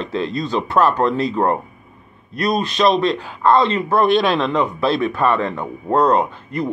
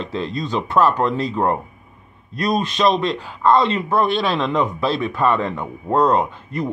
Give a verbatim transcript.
that. Use a proper Negro. You showbiz. All you, bro, it ain't enough baby powder in the world. You